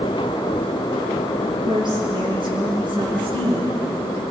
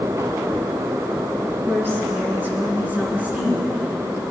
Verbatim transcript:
First, there is one Celestine.